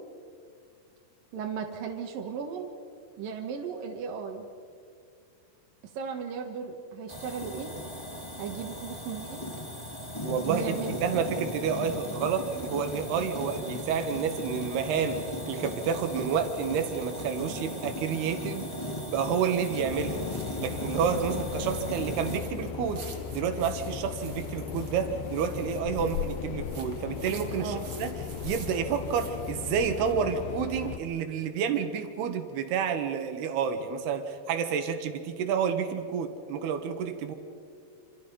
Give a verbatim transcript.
لما تخلي شغلهم يعملوا الاي اي. السبعة مليار دول هيشتغلوا ايه؟ هيجيبوا فلوس من ايه؟ والله انت فاهمه فكره الاي اي غلط. هو الاي اي هو بيساعد الناس ان المهام اللي كانت بتاخد من وقت الناس اللي ما تخلوش يبقى كرييتيف بقى هو اللي بيعملها. لكن اللي هو مثلا كشخص كان اللي كان بيكتب الكود دلوقتي ما عادش في الشخص اللي بيكتب الكود ده، دلوقتي الاي اي هو ممكن يكتب لي الكود، فبالتالي ممكن الشخص ده يبدا يفكر ازاي يطور الكودينج اللي, اللي بيعمل بيه الكود بتاع الاي اي. يعني مثلا حاجه زي شات جي بي تي كده هو اللي بيكتب الكود، ممكن لو قلت له كود يكتبه